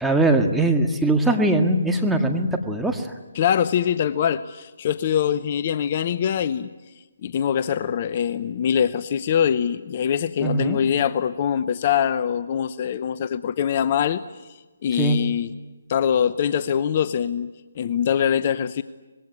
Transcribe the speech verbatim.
A ver, eh, si lo usas bien, es una herramienta poderosa. Claro, sí, sí, tal cual. Yo estudio ingeniería mecánica y, y tengo que hacer eh, miles de ejercicios y, y hay veces que no tengo Ujú. idea por cómo empezar o cómo se, cómo se hace, por qué me da mal Sí. y tardo treinta segundos en, en darle a la letra de ejercicio.